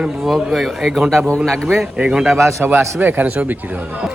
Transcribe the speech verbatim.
ভোগ এক ঘন্টা ভোগ লাগবে, এক ঘন্টা বাদ সব আসবে, এখানে সব বিক্রি হবে।